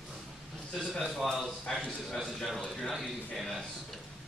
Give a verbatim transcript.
Sysfs files, actually Sysfs in general, if you're not using K N S,